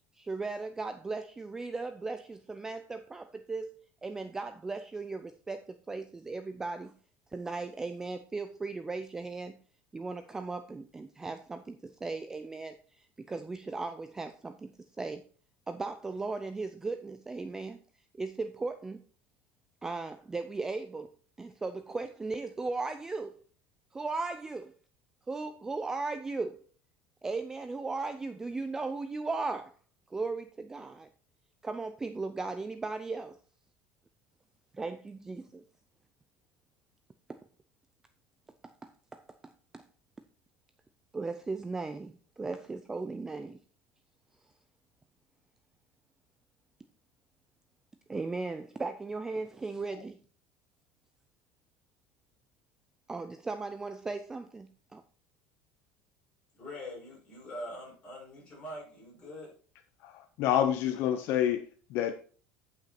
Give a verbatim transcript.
Sharetta, God bless you. Rita, bless you. Samantha, prophetess. Amen. God bless you in your respective places, everybody, tonight. Amen. Feel free to raise your hand. You want to come up and, and have something to say. Amen. Because we should always have something to say about the Lord and his goodness. Amen. It's important uh, that we able. And so the question is, who are you? Who are you? Who, who are you? Amen. Who are you? Do you know who you are? Glory to God. Come on, people of God. Anybody else? Thank you, Jesus. Bless his name. Bless his holy name. Amen. It's back in your hands, King Reggie. Oh, did somebody want to say something? Oh. Rev, you, you uh, un- unmute your mic. You good? No, I was just going to say that